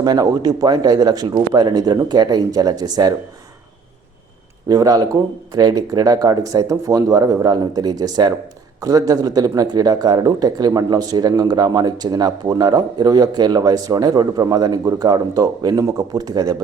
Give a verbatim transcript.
ఒకటి పాయింట్ ఐదు లక్షల రూపాయల నిధులను కేటాయించేలా చేశారు. వివరాలకు క్రెడిట్ క్రీడాకారుడికి సైతం ఫోన్ ద్వారా వివరాలను తెలియజేశారు. కృతజ్ఞతలు తెలిపిన క్రీడాకారుడు టెక్కలి మండలం శ్రీరంగం గ్రామానికి చెందిన పూర్ణారావు ఇరవై ఒక్క ఏళ్ల వయసులోనే రోడ్డు ప్రమాదానికి గురి కావడంతో వెన్నుముక పూర్తిగా దెబ్బ